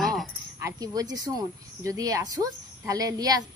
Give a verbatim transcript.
আর কি বলছি শোন, যদি আসুস তাহলে লিয়া